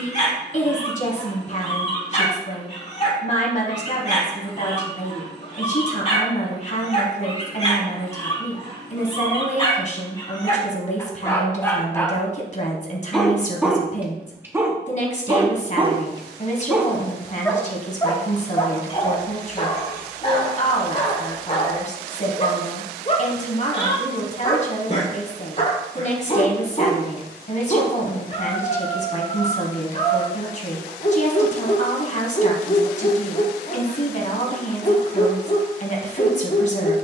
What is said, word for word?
It is the Jessamine pattern, she explained. My mother Scoutmaster was a Belgian lady, and she taught my mother how to make lace, and my mother taught me. In the center lay a cushion, on which was a lace pattern defined by delicate threads and tiny circles of pins. The next day was Saturday, and Mister Bolton planned to take his wife and Sylvia to Fort Moultrie. "We'll all like our fathers," said Eleanor, "and tomorrow we will tell each other what they say." The next day was Saturday, and Mister Bolton planned to take his wife and Sylvia to Fort Moultrie. She has to tell all the house darkies what to do, and see that all the hands are closed and that the fruits are preserved.